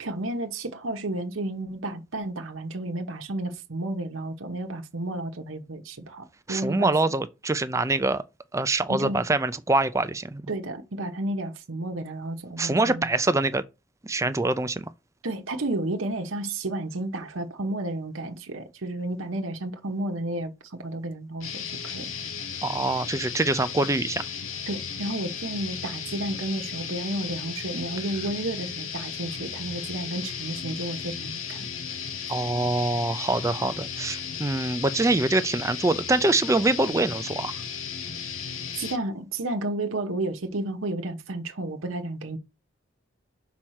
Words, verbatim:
表面的气泡是源自于你把蛋打完之后，你没把上面的浮沫给捞走，没有把浮沫捞走，它就会有气泡。浮沫捞走就是拿那个呃勺子把外面的刮一刮就行，是吗？对的，你把它那点浮沫给它捞走。浮沫是白色的那个悬浊的东西吗？对，它就有一点点像洗碗巾打出来泡沫的那种感觉，就是说你把那点像泡沫的那点泡泡都给它捞走就可以。哦，这是这就算过滤一下。对，然后我建议你打鸡蛋羹的时候不要用凉水，你要用温热的水打进去，它那个鸡蛋羹成型就会非常好看。哦，好的好的，嗯，我之前以为这个挺难做的，但这个是不是用微波炉也能做啊？鸡蛋鸡蛋跟微波炉有些地方会有点犯冲，我不太敢给你。